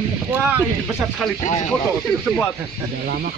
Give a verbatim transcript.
Wah, ini besar sekali, foto, tidak semua. Sudah lama.